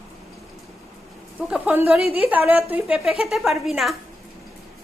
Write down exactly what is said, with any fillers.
তোকে ফোন ধরিয়ে দিই, তাহলে তুই পেঁপে খেতে পারবি না।